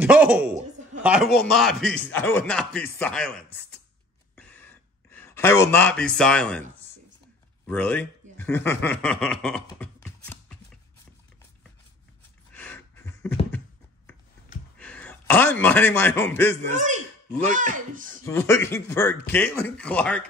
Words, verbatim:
No, I will not be, I will not be silenced. I will not be silenced. Really? Yeah. I'm minding my own business. Look, looking for Caitlin Clark